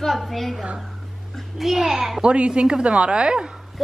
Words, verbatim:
Got bigger. Yeah. What do you think of the motto?